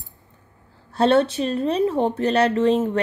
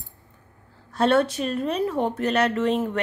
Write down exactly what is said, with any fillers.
Hello children, hope you all are doing well.